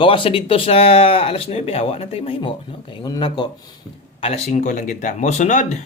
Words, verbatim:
Gawa sa dito sa alas nuwebe, hawa na tayo mahimo. No? Kaya ngun na ko, alas singko lang kita. Mosunod,